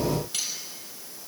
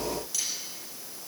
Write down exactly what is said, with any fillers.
(no speech)